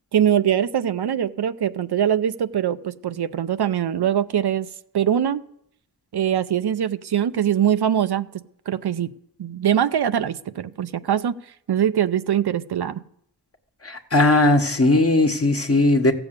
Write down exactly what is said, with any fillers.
que me volví a ver esta semana, yo creo que de pronto ya la has visto, pero pues por si de pronto también luego quieres ver una, eh, así de ciencia ficción, que sí es muy famosa, entonces creo que sí, de más que ya te la viste, pero por si acaso, no sé si te has visto Interestelar. Ah, sí, sí, sí.